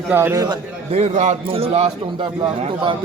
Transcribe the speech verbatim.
ਦੇਰ ਰਾਤ ਨੂੰ ਬਲਾਸਟ ਹੁੰਦਾ, ਬਲਾਸਟ ਤੋਂ ਬਾਅਦ